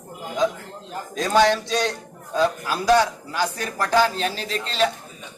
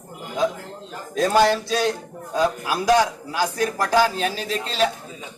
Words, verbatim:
एमआयएमचे आमदार नासिर पठाण यांनी देखील